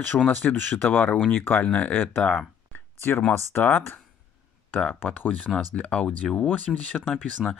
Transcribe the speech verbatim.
Дальше у нас следующий товар уникальный, это термостат. Так, подходит у нас для Audi восемьдесят написано.